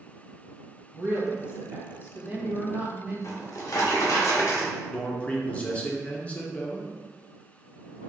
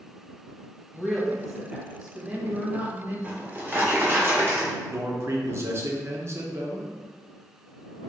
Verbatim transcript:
Really, said Alice. To them you are not mentioned. Nor prepossessing then, said Bella.